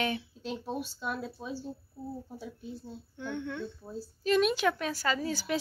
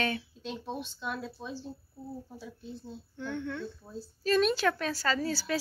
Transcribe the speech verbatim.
É. E tem que pôr os canos, depois vir com o contrapiso, né? Uhum. Depois. Eu nem tinha pensado nisso.